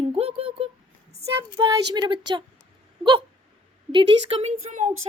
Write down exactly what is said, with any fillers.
गो गो गो, शाबाश मेरा बच्चा, गो। DD is coming from outside.